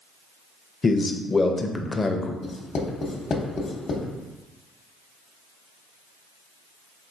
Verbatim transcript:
his well-tempered clavicle.